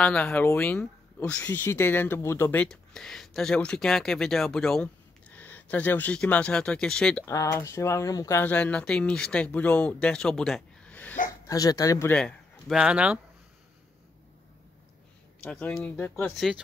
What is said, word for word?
na Halloween. Už příští týden to budu dobit, takže určitě nějaké videa budou. Takže určitě máte se na to těšit a si vám jenom ukázat, na těch místech budou, kde co bude. Takže tady bude brána. Takhle někde klestit.